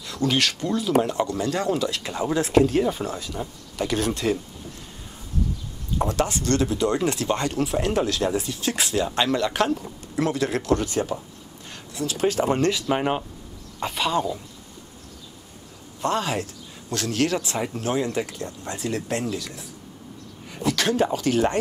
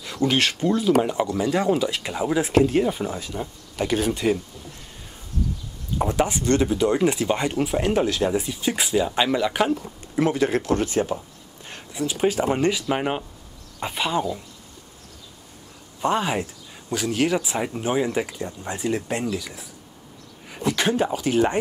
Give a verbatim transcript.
Und ich spule so meine Argumente herunter. Ich glaube, das kennt jeder von euch, ne? Bei gewissen Themen. Aber das würde bedeuten, dass die Wahrheit unveränderlich wäre, dass sie fix wäre, einmal erkannt, immer wieder reproduzierbar. Das entspricht aber nicht meiner Erfahrung. Wahrheit muss in jeder Zeit neu entdeckt werden, weil sie lebendig ist. Wie könnte auch die Leid